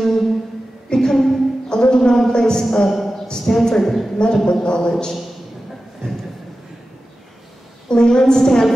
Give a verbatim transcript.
to become a little known place of Stanford Medical College. Leland Stanford.